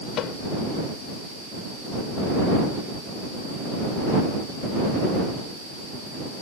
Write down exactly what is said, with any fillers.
(no speech)